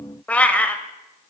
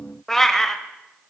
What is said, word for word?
(no speech)